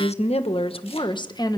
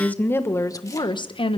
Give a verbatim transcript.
is Nibbler's worst enemy.